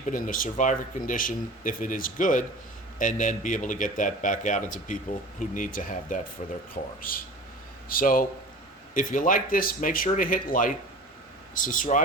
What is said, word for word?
it in the survivor condition if it is good, and then be able to get that back out into people who need to have that for their cars. So if you like this, make sure to hit like, subscribe